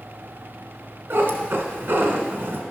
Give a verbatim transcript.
(no speech)